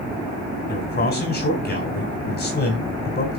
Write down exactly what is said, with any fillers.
They were crossing a short gallery when Slim abruptly